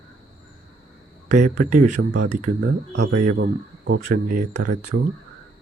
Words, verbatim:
പേപ്പട്ടി വിഷം ബാധിക്കുന്ന അവയവം. ഓപ്ഷൻ എ തലച്ചോർ,